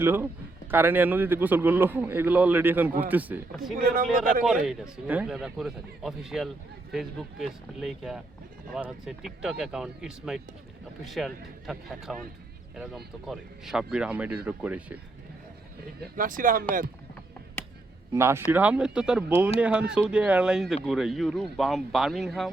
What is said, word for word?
ছিল কারণে নদীতে গোসল করলো, এগুলো অলরেডি এখন ঘুরতেছে। সিনিয়র প্লেয়াররা করে এটা, সিনিয়র প্লেয়াররা করে থাকে। অফিশিয়াল ফেসবুক পেজ লেখা, আবার হচ্ছে TikTok account, it's my official TikTok account, এরকম তো করে। শাব্বির আহমেদ এটা করেছে। নাসির আহমেদ নাসির আহমেদ তো তার বউ নিয়ে এখন সৌদি এয়ারলাইন্সে ঘুরে, ইউরোপ, বার্মিংহাম,